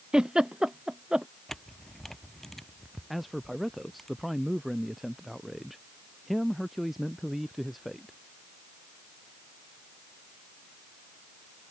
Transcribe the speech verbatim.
As for Pirithous, the prime mover in the attempted outrage, him Hercules meant to leave to his fate.